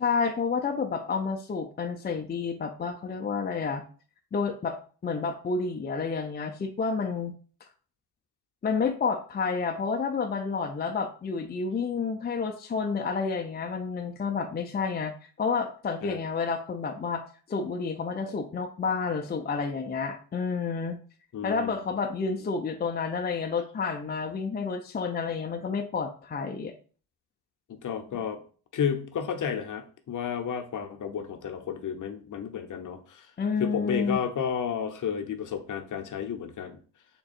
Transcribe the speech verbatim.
ใช่เพราะว่าถ้าเกิดแบบเอามาสูบกันใส่ดีแบบว่าเขาเรียกว่าอะไรอะโดยแบบเหมือนแบบบุหรี่อะไรอย่างเงี้ยคิดว่ามันมันไม่ปลอดภัยอะเพราะว่าถ้าเกิดมันหลอนแล้วแบบอยู่ดีวิ่งให้รถชนหรืออะไรอย่างเงี้ยมันมันก็แบบไม่ใช่ไงเพราะว่าสังเกตไงเวลาคนแบบว่าสูบบุหรี่เขามักจะสูบนอกบ้านหรือสูบอะไรอย่างเงี้ยอืมอืแล้วถ้าเกิดเขามแบบยืนสูบอยู่ตรงนั้นอะไรเงี้ยรถผ่านมาวิ่งให้รถชนอะไรเงี้ยมันก็ไม่ปลอดภัยอะก็ก็คือก็เข้าใจแหละฮะว่าว่าความกังวลของแต่ละคนคือไม่มันไม่เหมือนกันเนาะอืคือผมเองก็มก็เคยมีประสบการณ์การใช้อยู่เหมือนกัน